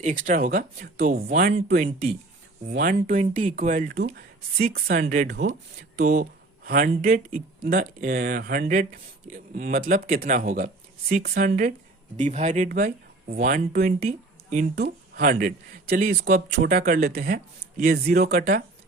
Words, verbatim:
Extra होगा तो one twenty one twenty equal to six hundred हो तो हंड्रेड इतना हंड्रेड मतलब कितना होगा six hundred divided by one twenty into hundred. चलिए इसको अब छोटा कर लेते हैं। ये जीरो कटा